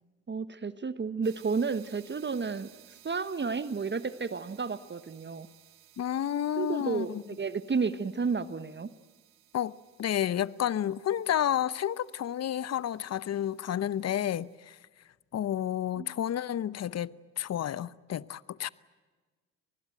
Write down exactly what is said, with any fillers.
어 제주도. 근데 저는 제주도는 수학여행 뭐 이럴 때 빼고 안 가 봤거든요. 제주도도 아, 되게 느낌이 괜찮나 보네요. 어, 네. 약간 혼자 생각 정리하러 자주 가는데, 어, 저는 되게 좋아요. 네, 가끔